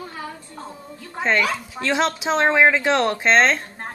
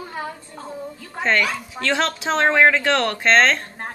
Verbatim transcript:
Okay, you help tell her where to go, okay?